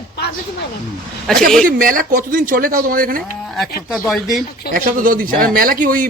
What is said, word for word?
আচ্ছা, এই মেলা কতদিন চলে তাও তোমাদের এখানে? এক সপ্তাহ দশ দিন। এক সপ্তাহ দশ দিন। মেলা কি ওই